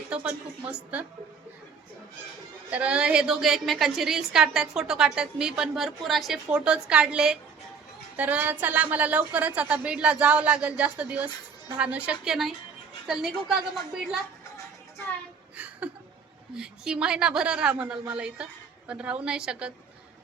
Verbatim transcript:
तो पण खूप मस्त. तर हे दोघे एकमेकांची रील्स काढतात, फोटो काढतात. मी पण भरपूर असे फोटोज काढले. तर चला मला लवकरच आता बीडला जावं लागेल, जास्त दिवस राहणं शक्य नाही. चल निघू का ग मग बीडला? ही महिनाभर राहा म्हणाल मला इथं, पण राहू नाही शकत.